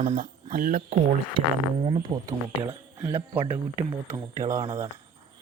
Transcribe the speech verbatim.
കാണുന്ന നല്ല ക്വാളിറ്റിയുള്ള മൂന്ന് പോത്തും കുട്ടികൾ, നല്ല പടുകൂറ്റൻ പോത്തും കുട്ടികളാണതാണ്.